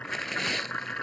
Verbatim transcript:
(no speech)